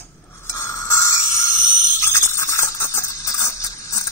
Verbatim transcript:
(no speech)